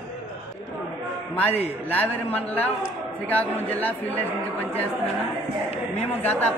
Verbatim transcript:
మాది లావేరి మండలం శ్రీకాకుళం జిల్లా ఫీల్డ్ నుంచి పనిచేస్తున్నాను. మేము గత